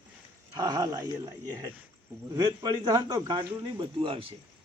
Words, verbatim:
હા હા લાવીએ લાવીએ હેડ વેત પડી જાય તો ગાડું નહીં બધું આવશે.